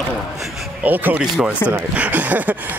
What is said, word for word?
All Cody scores tonight.